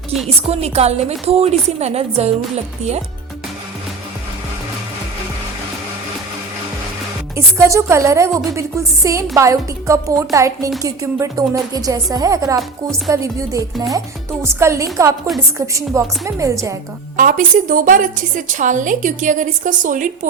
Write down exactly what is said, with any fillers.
कि इसको निकालने में थोड़ी सी मेहनत ज़रूर लगती है। इसका जो कलर है वो भी बिल्कुल सेम बायोटिक का पोर टाइटनिंग क्यूकम्बर टोनर के जैसा है। अगर आपको उसका रिव्यू देखना है तो उसका लिंक आपको डिस्क्रिप्शन बॉक्स में मिल जाएगा। आप इसे दो बार अच्छे से छान लें, क्योंकि अगर इसका सॉलिड